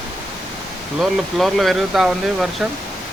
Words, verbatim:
ఫ్లోర్లు ఫ్లోర్లు పెరుగుతూ ఉంది వర్షం.